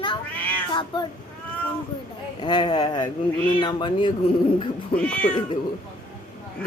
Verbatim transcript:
হ্যাঁ হ্যাঁ হ্যাঁ গুনগুনের নাম্বার নিয়ে গুনগুনকে ফোন করে দেবো।